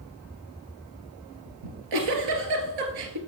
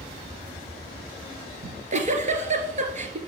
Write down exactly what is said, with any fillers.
(no speech)